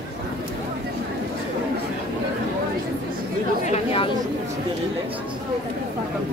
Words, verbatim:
Mais le frontal, je considérais l'Est.